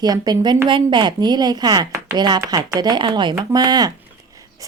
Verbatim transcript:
เทียมเป็นแว่นๆแบบนี้เลยค่ะเวลาผัดจะได้อร่อยมากๆ